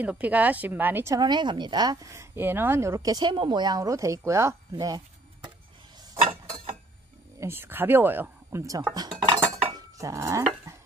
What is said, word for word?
높이가 십만 이천 원에 갑니다. 얘는 이렇게 세모 모양으로 돼 있고요. 네. 가벼워요. 엄청. 자.